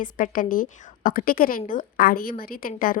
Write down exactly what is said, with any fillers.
చేసి పెట్టండి, ఒకటికి రెండు అడిగి మరీ తింటారు.